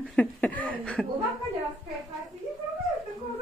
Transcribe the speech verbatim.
Була коляска, яка